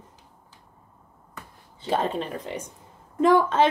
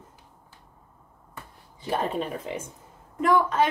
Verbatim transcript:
She got a connector face. No, I